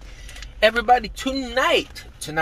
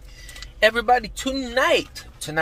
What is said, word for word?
Everybody, tonight, tonight.